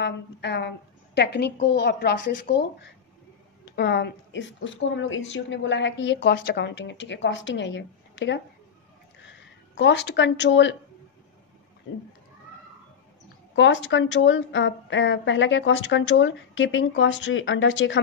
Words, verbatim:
Technique को और process को uh, इस उसको हम लोग इंस्टीट्यूट ने बोला है कि ये कॉस्ट अकाउंटिंग है, ठीक है, कॉस्टिंग है ये, ठीक है। कॉस्ट कंट्रोल, कॉस्ट कंट्रोल पहला क्या, cost control, keeping cost under check.